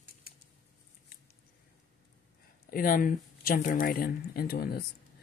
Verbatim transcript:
You know, I'm jumping right in and doing this.